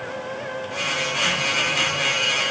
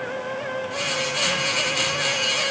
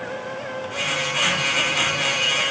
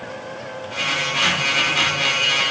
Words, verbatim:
(no speech)